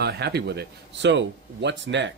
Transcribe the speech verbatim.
uh, happy with it. So what's next?